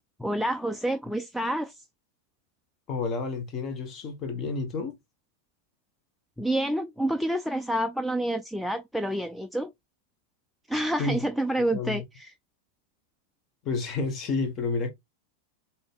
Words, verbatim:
Hola José, ¿cómo estás? Hola Valentina, yo súper bien, ¿y tú? Bien, un poquito estresada por la universidad, pero bien. ¿Y tú? Ay, Uy, ya te pregunté. um, pues sí, pero mira,